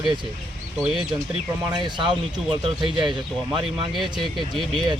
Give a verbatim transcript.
લાગે છે તો એ જંત્રી પ્રમાણે સાવ નીચું વળતર થઈ જાય છે। તો અમારી માંગ એ છે કે જે બે